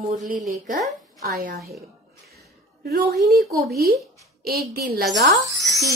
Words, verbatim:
मुरली लेकर आया है। रोहिणी को भी एक दिन लगा कि